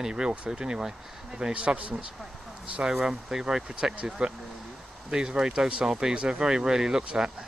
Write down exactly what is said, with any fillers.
any real food anyway, of any substance. So um, they're very protective, but these are very docile bees. They're very rarely looked at.